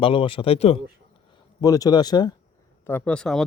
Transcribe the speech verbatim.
ভালোবাসা, তাই তো? বলে চলে আসে। তারপর আছে আমাদের